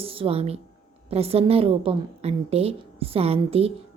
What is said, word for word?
స్వామి. ప్రసన్న రూపం అంటే శాంతి,